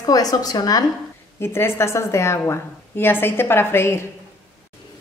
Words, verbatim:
Es opcional y tres tazas de agua y aceite para freír.